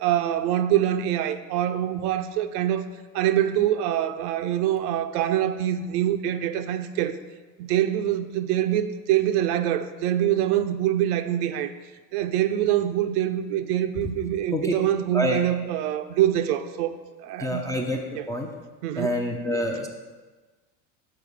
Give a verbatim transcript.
uh, want to learn A I, or who are so kind of unable to uh, uh, you know uh, garner up these new da- data science skills. They'll be with- they'll be they'll be the laggards. They'll be the ones who will be lagging behind. Uh, They'll be the ones who they'll be they'll be, be the Okay, ones who will kind of I uh, lose the job. So uh, yeah, I get your yeah. point, Hmm. and uh,